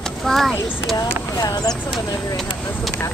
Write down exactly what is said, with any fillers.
Why? Yeah, yeah, that's the one that I right now. That's the path.